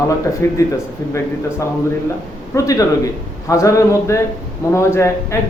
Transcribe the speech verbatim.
ভালো একটা ফিড দিতেছে ফিডব্যাক দিতেছে আলহামদুলিল্লাহ। প্রতিটা রোগী হাজারের মধ্যে মনে হয় যে এক